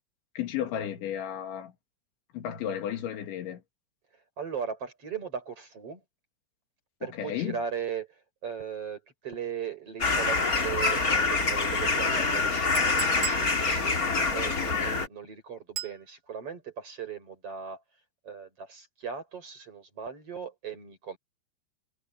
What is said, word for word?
Che giro farete a... in particolare? Quali isole vedrete? Allora, partiremo da Corfù per Ok, poi girare eh, tutte le, le isolanette dove, dove sono nelle Sicilie. Adesso non, non li ricordo bene, sicuramente passeremo da, eh, da Schiatos, se non sbaglio, e Mykonos.